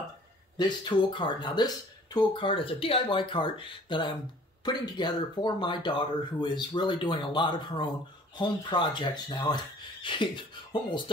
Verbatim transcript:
this tool cart. Now this tool cart is a D I Y cart that I'm putting together for my daughter, who is really doing a lot of her own home projects now. She's almost